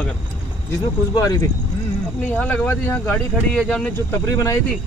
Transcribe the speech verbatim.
जिसमें खुशबू आ रही थी, अपने यहाँ लगवा दी। यहाँ गाड़ी खड़ी है, जो हमने जो टपरी बनाई थी